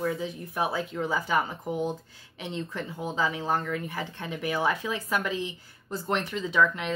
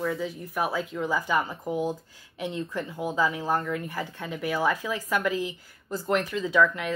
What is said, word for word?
where the, you felt like you were left out in the cold and you couldn't hold on any longer and you had to kind of bail. I feel like somebody was going through the dark night